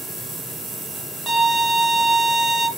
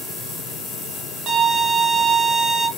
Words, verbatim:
(no speech)